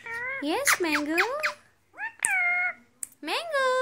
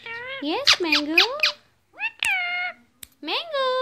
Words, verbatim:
Yes, Mango. Mango.